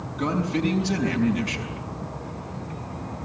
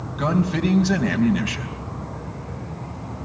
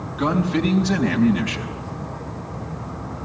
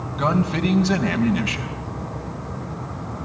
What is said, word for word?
gun fittings and ammunition.